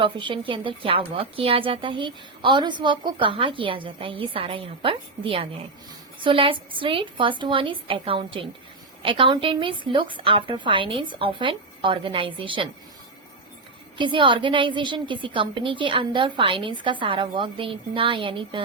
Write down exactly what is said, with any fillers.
Profession के अंदर क्या वर्क किया जाता है और उस वर्क को कहाँ किया जाता है, ये सारा यहाँ पर दिया गया है। So let's read. First one is accountant. Accountant means looks after finance of N organisation. किसी ऑर्गेनाइजेशन, किसी कंपनी के अंदर फाइनेंस का सारा वर्क देना, यानी